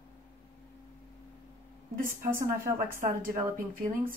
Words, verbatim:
This person I felt like started developing feelings